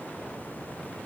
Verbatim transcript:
(no speech)